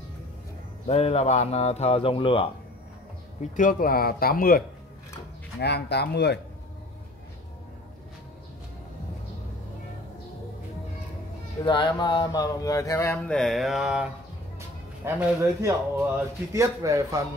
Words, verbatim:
Đây là bàn thờ rồng lửa, kích thước là tám mươi, ngang tám mươi. Bây giờ em mời mọi người theo em để em giới thiệu chi tiết về phần